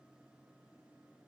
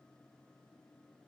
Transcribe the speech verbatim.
(no speech)